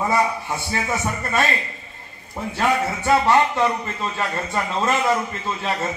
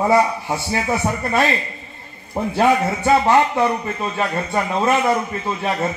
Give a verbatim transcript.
मला हसण्याचा सारखं नाही, पण ज्या घरचा बाप दारू पितो, ज्या घरचा नवरा दारू पितो, ज्या घर